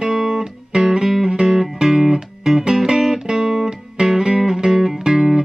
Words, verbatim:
(no speech)